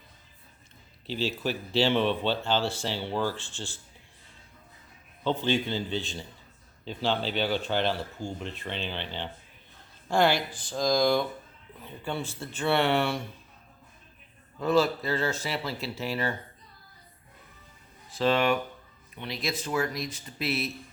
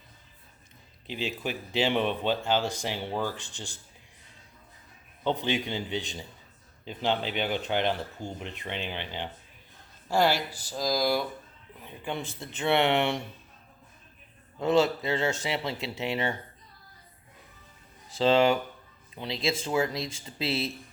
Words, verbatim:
give you a quick demo of what how this thing works. Just hopefully you can envision it. If not, maybe I'll go try it out in the pool, but it's raining right now. Alright, so here comes the drone. Oh look, there's our sampling container. So when it gets to where it needs to be,